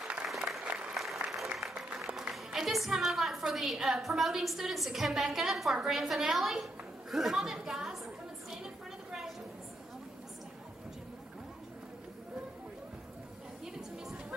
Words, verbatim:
At this time, I'd like for the uh, promoting students to come back up for our grand finale. Come on up, guys. Come and stand in front of the graduates. Give it to Mister